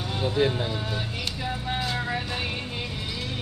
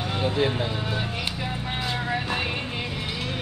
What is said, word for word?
Radiallahu anhu.